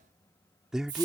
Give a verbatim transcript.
There it is.